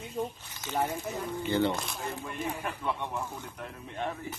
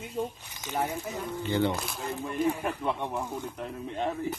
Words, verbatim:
Yan o. May ingat, baka mahuli tayo ng may-ari.